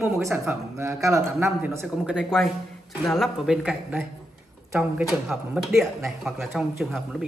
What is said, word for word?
Mua một cái sản phẩm K L tám năm thì nó sẽ có một cái tay quay, chúng ta lắp vào bên cạnh đây. Trong cái trường hợp mà mất điện này, hoặc là trong trường hợp nó bị